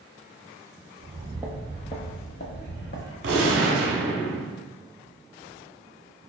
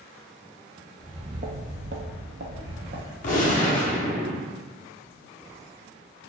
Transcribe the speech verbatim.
(no speech)